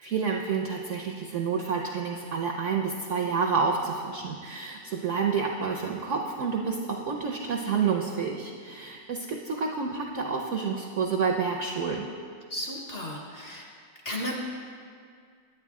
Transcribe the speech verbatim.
Viele empfehlen tatsächlich, diese Notfalltrainings alle ein bis zwei Jahre aufzufrischen. So bleiben die Abläufe im Kopf und du bist auch unter Stress handlungsfähig. Es gibt sogar kompakte Auffrischungskurse bei Bergschulen. Super. Kann man